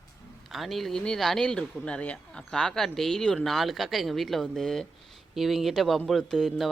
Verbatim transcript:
அணில் இனில் அணில் இருக்கும் நிறையா. காக்கா டெய்லி ஒரு நாலு காக்கா எங்கள் வீட்டில் வந்து இவங்ககிட்ட வம்புழுத்து இந்த